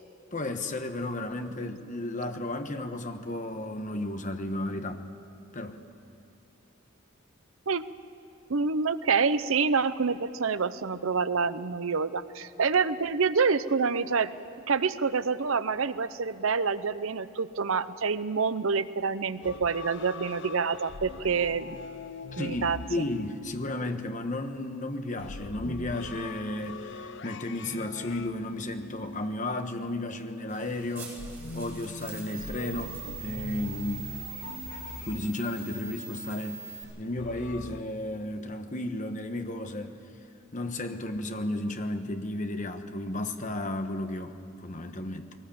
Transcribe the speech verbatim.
Può essere, però veramente la trovo anche una cosa un po' noiosa, dico la verità. Però, Mm, mm, ok, sì, no, alcune persone possono trovarla noiosa. E per, per viaggiare, scusami, cioè, capisco casa tua magari può essere bella, il giardino e tutto, ma c'è il mondo letteralmente fuori dal giardino di casa, perché sì, limitarsi? sì, sicuramente, ma non, non mi piace, non mi piace mettermi in situazioni dove non mi sento a mio agio, non mi piace prendere l'aereo, odio stare nel treno, ehm, quindi sinceramente preferisco stare nel mio paese, tranquillo, nelle mie cose, non sento il bisogno sinceramente di vedere altro, mi basta quello che ho, fondamentalmente.